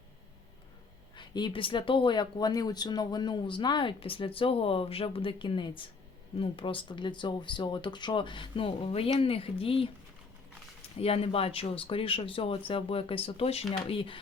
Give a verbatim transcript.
І після того, як вони цю новину узнають, після цього вже буде кінець. Ну, просто для цього всього. Так що, ну, воєнних дій я не бачу. Скоріше всього, це або якесь оточення. І